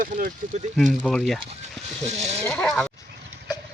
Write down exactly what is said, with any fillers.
হুম পকড় গया